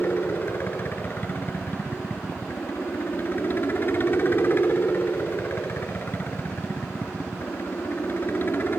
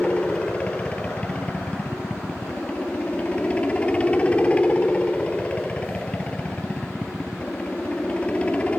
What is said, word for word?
(no speech)